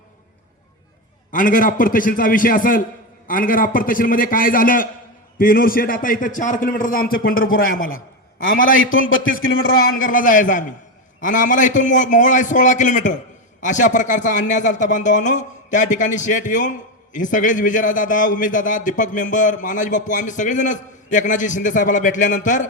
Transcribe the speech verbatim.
Anagar upper तहसीलचा विषय असेल, Anagar upper तहसील मध्ये काय झालं, पेनूर शेठ आता इथं चार किलोमीटरचं आमचं पंढरपूर आहे, आम्हाला आम्हाला इथून बत्तीस किलोमीटर अनगरला जायचं आम्ही, आणि आम्हाला इथून मोहोळ आहे सोळा किलोमीटर. अशा प्रकारचा अन्याय झालता बांधवांनो. त्या ठिकाणी शेठ येऊन हे सगळेच विजयदादा, उमेशदादा, दीपक मेंबर, मानाजी बापू, आम्ही सगळेजणच एकनाथजी शिंदे साहेबाला भेटल्यानंतर